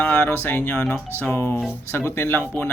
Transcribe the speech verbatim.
araw sa inyo, no? So, sagutin lang po